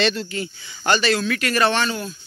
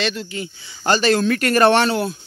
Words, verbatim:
की अलता यो मीटिंग रवानो